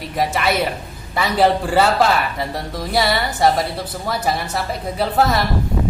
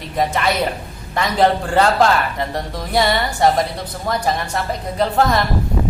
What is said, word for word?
tiga cair. Tanggal berapa? Dan tentunya sahabat YouTube semua jangan sampai gagal paham.